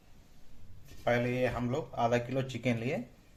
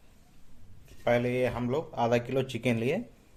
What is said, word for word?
पहले ये हम लोग आधा किलो चिकन लिए,